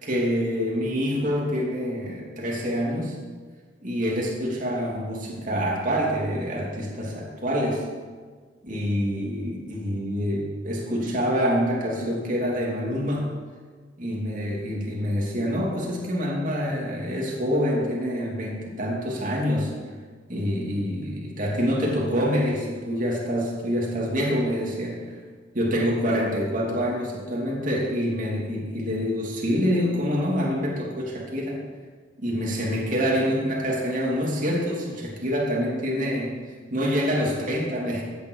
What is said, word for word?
que mi hijo tiene trece años y él escucha música actual de artistas actuales y, y escuchaba una canción que era de Maluma y me, y, y me decía, no, pues es que Maluma es joven, tiene veintitantos años y, y a ti no te tocó, me dice, tú ya estás, tú ya estás viejo, me decía. Yo tengo cuarenta y cuatro años actualmente y, me, y, y le digo, sí, le digo, ¿cómo no? A mí me tocó Shakira y me, se me queda bien una castañada. No es cierto, si Shakira también tiene, no llega a los treinta, me,